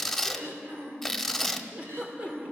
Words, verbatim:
(no speech)